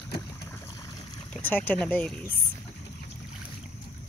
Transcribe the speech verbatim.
Protecting the babies.